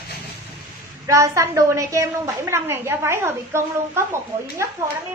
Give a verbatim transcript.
Rồi xanh đùi này cho em luôn bảy mươi lăm ngàn giá váy thôi, bị cân luôn, có một bộ duy nhất thôi đó mấy